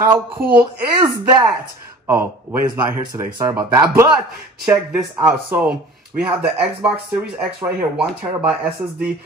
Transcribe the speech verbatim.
How cool is that? Oh, Wade's not here today. Sorry about that. But check this out. So we have the Xbox Series X right here, one terabyte S S D,